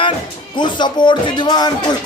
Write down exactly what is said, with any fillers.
कुछ सपोर्ट दिवान कुछ